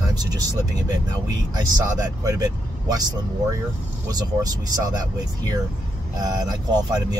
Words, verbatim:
So just slipping a bit. Now we, I saw that quite a bit. Westland Warrior was a horse we saw that with here, uh, and I qualified him the